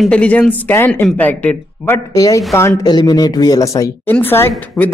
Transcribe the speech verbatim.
Intelligence can impact it, but A I can't eliminate V L S I. In fact, with